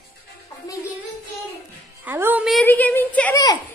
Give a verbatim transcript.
अपनी gaming chair है वो, मेरी गेमिंग चेयर है।